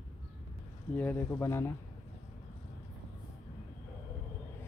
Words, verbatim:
ये है देखो बनाना।